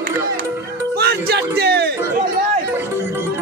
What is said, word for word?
চারটে